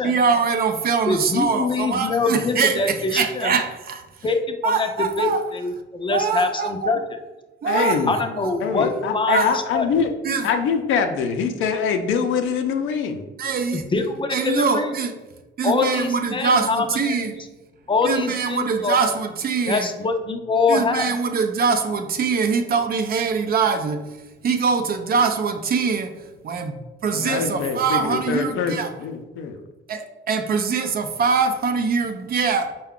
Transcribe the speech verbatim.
He already don't feel the snow. Take it from that debate thing and let's have some judges. Hey, I don't know hey, what I, I, I, get, I get Captain. He said, hey, deal with it in the ring. Hey, deal with it in the ring. This, this man with the Joshua T. This man with the Joshua T. That's what you all This have. man with the Joshua T. And he thought he had Elijah. He go to Joshua ten when presents a five hundred year gap and, and presents a five hundred year gap